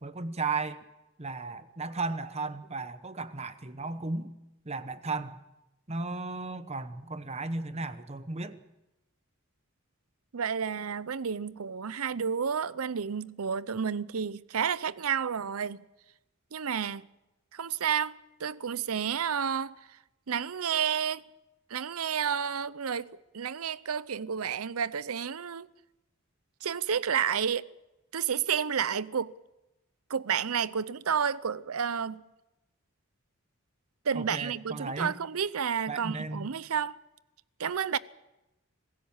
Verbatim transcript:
với con trai là đã thân là thân và có gặp lại thì nó cũng là bạn thân. Nó còn con gái như thế nào thì tôi không biết. Vậy là quan điểm của hai đứa, quan điểm của tụi mình thì khá là khác nhau rồi. Nhưng mà không sao, tôi cũng sẽ ờ, lắng nghe lắng nghe ờ, lời lắng nghe câu chuyện của bạn, và tôi sẽ xem xét lại, tôi sẽ xem lại cuộc cuộc bạn này của chúng tôi, của ờ, tình Ok, bạn này của tôi chúng tôi, thấy không biết là bạn còn ổn nên hay không. Cảm ơn bạn.